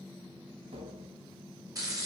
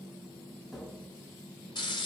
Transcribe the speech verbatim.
(no speech)